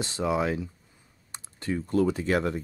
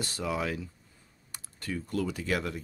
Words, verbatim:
this side to glue it together to